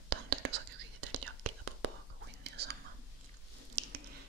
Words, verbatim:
tanto lo so che chiudete gli occhi dopo poco, quindi insomma